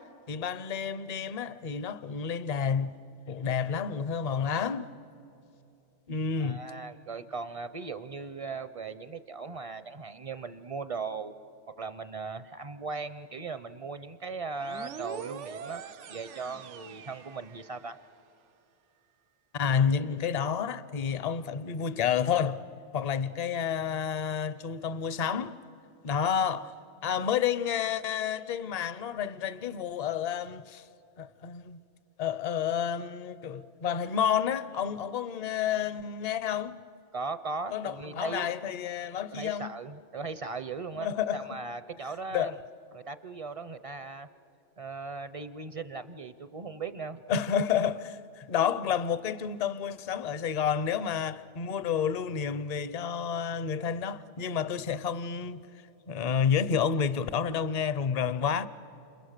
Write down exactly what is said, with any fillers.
thì ban đêm đêm á thì nó cũng lên đèn, cũng đẹp lắm, cũng thơ mộng lắm. Ừ. À, rồi còn à, ví dụ như à, về những cái chỗ mà chẳng hạn như mình mua đồ hoặc là mình à, tham quan, kiểu như là mình mua những cái à, đồ lưu niệm á về cho người thân của mình thì sao ta? À, những cái đó á, thì ông phải đi mua chợ thôi, hoặc là những cái à, trung tâm mua sắm đó. À, mới đây à, trên mạng nó rình rình cái vụ ở à, ở, ở, ở chỗ Vạn Hạnh Mall á, ông ông có nghe, nghe không, có có có đọc tôi báo thấy đài thì à, báo chí thấy không? sợ, tôi thấy sợ dữ luôn á, sao mà cái chỗ đó người ta cứ vô đó người ta ờ, đi quyên sinh làm cái gì tôi cũng không biết nữa. Đó cũng là một cái trung tâm mua sắm ở Sài Gòn, nếu mà mua đồ lưu niệm về cho người thân đó, nhưng mà tôi sẽ không ờ, giới thiệu ông về chỗ đó là đâu, nghe rùng rợn quá.